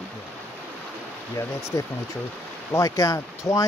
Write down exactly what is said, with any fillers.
Yeah, that's definitely true. Like uh, twice